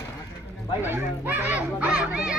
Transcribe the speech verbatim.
भाई